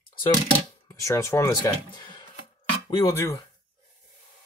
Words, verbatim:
So let's transform this guy. We will do